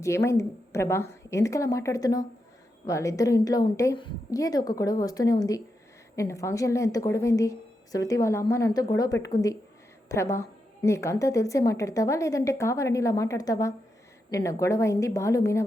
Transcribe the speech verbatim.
ఏమైంది ప్రభా, ఎందుకలా మాట్లాడుతున్నావు? వాళ్ళిద్దరూ ఇంట్లో ఉంటే ఏదో ఒక గొడవ వస్తూనే ఉంది. నిన్న ఫంక్షన్లో ఎంత గొడవైంది. శృతి వాళ్ళ అమ్మ నాన్నతో గొడవ పెట్టుకుంది. ప్రభా, నీకంతా తెలిసే మాట్లాడతావా లేదంటే కావాలని ఇలా మాట్లాడతావా? నిన్న గొడవ అయింది బాలు మీనా